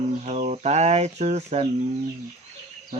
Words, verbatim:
后代子孙。